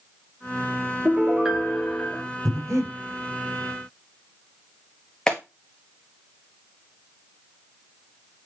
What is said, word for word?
(no speech)